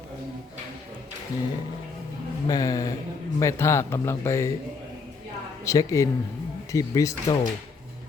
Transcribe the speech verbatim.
นี่แม่แม่ท่ากำลังไปเช็คอินที่บริสตอล